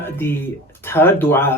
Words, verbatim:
The third dua